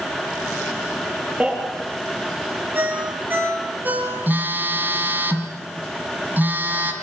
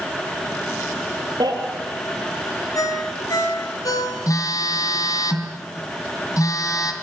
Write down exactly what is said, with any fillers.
(no speech)